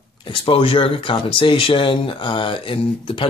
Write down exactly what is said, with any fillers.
exposure, compensation, uh, and depending